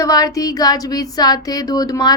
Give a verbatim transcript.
સવારથી ગાજવીજ સાથે ધોધમાર